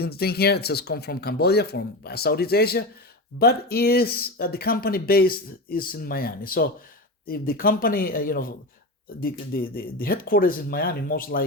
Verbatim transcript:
the thing here, it says come from Cambodia, from Southeast Asia, but is uh, the company based is in Miami. So if the company, uh, you know, the, the, the, the headquarters in Miami, most likely